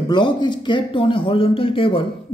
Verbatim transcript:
A block is kept on a horizontal table